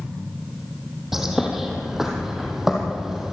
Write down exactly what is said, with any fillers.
(no speech)